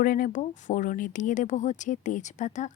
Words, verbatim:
করে নেব। ফোড়নে দিয়ে দেব হচ্ছে তেজপাতা